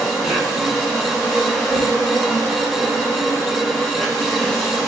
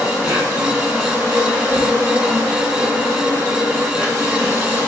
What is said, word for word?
(no speech)